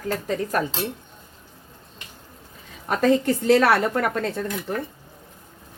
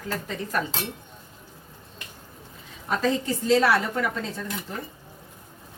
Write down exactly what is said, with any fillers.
घातलं तरी चालतील. आता हे किसलेलं आलं पण आपण याच्यात घालतोय.